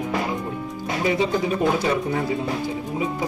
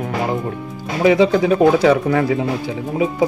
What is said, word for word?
മുളക് പൊടി. നമ്മൾ ഇതൊക്കെ ഇതിൻ്റെ കൂടെ ചേർക്കുന്നത് എന്തിനാണെന്ന് വെച്ചാൽ നമ്മളിപ്പോൾ